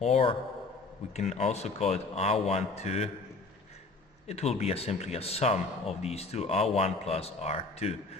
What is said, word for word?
or we can also call it R one two. It will be a simply a sum of these two, R one plus R two.